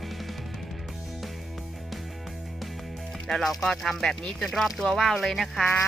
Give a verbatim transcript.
แล้วเราก็ทำแบบนี้จนรอบตัวว่าวเลยนะคะ